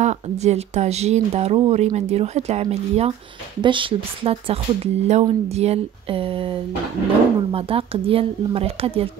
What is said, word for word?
ديال الطاجين ضروري ما نديرو هاد العمليه باش البصله تاخد اللون ديال اللون والمذاق ديال المريقه ديال